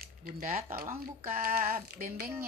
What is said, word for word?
Bunda, tolong buka bembengnya.